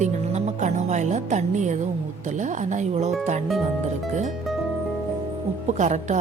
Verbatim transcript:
பார்த்திங்கன்னா நம்ம கணவாயில் தண்ணி எதுவும் ஊற்றலை, ஆனால் இவ்வளோ தண்ணி வந்திருக்கு. உப்பு கரெக்டாக